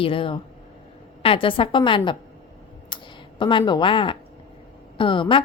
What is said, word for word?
เลยอาจจะสักประมาณแบบประมาณแบบว่าเออมาก